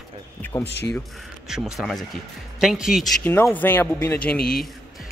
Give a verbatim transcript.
de combustível. Deixa eu mostrar mais aqui. Tem kit que não vem a bobina de M I.